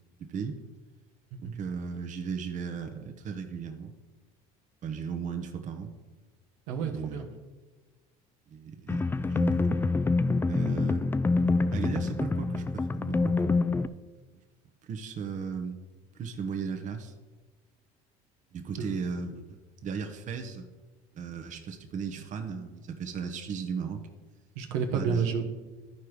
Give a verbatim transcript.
du pays. Donc Mhm. euh, j'y vais, j'y vais euh, très régulièrement. Enfin, j'y vais au moins une fois par an. Ah ouais, Et, trop bien. euh, et- euh, Agadir, c'est pas le coin que je préfère. Plus, euh, plus le Moyen Atlas. Du côté Mhm. euh, derrière Fès, euh, je sais pas si tu connais Ifrane, ils appellent ça la Suisse du Maroc. Je connais pas Bah, bien la géo.